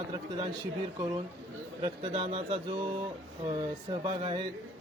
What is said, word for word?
रक्तदान शिबिर करून रक्तदानाचा जो सहभाग आहे